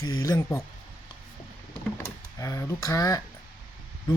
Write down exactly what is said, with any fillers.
คือเรื่องปกลูกค้าดู